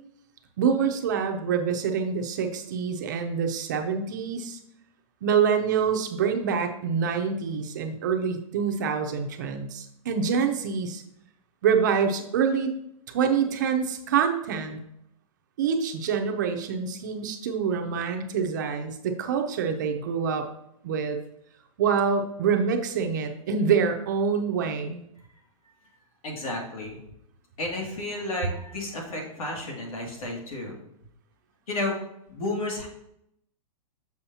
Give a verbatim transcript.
Boomers love revisiting the sixties and the seventies. Millennials bring back nineties and early two thousand trends. And Gen Zs revives early twenty tens content. Each generation seems to romanticize the culture they grew up with while remixing it in their own way. Exactly. And I feel like this affect fashion and lifestyle too. You know, boomers